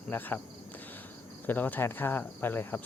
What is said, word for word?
นะครับคือเราก็แทนค่าไปเลยครับ